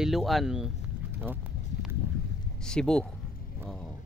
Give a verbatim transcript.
Iloan, no? Cebu. Oh.